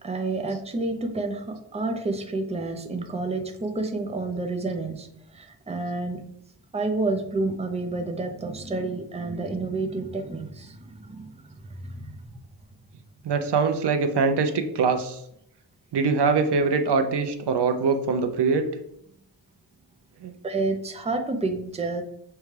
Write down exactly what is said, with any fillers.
I actually took an h- art history class in college focusing on the resonance, and I was blown away by the depth of study and the innovative techniques. That sounds like a fantastic class. Did you have a favorite artist or artwork from the period? It's hard to picture,